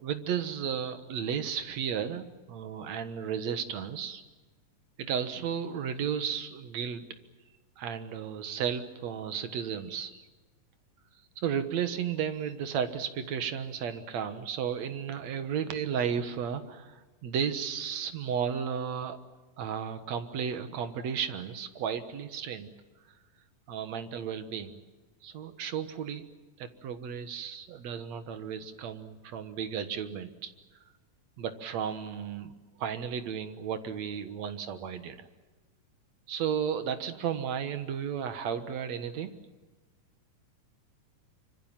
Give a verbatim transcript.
With this uh, less fear uh, and resistance, it also reduce guilt and uh, self uh, citizens. So replacing them with the satisfactions and calm. So in uh, everyday life, uh, these small uh, uh, compli- competitions quietly strengthen uh, mental well-being. So showfully that progress does not always come from big achievements, but from finally doing what we once avoided. So that's it from my end. Do you have to add anything?